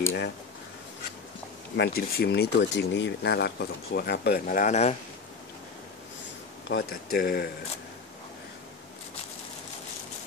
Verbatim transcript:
นะมันจินคิมนี่ตัวจริงนี่น่ารักพอสมควรอ่ะเปิดมาแล้วนะก็จะเจอ